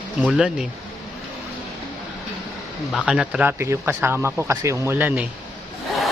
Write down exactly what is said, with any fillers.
Umulan eh. Baka na traffic yung kasama ko kasi umulan eh.